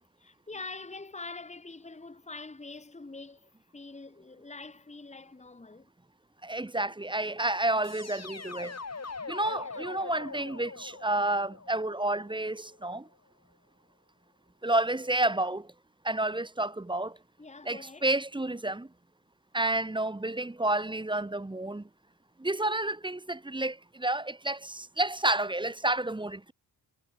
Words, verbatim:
Yeah, even far away people would find ways to make feel life feel like normal. Exactly. I, I, I always agree to it. You know, you know one thing which uh, I would always know, will always say about and always talk about, Yeah, go like ahead. space tourism and no building colonies on the moon. These are all the things that will, like, you know, it let's let's start. Okay, let's start with the moon. It